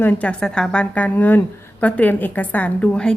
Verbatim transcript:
เงินจากสถาบันการเงินก็เตรียมเอกสารดูให้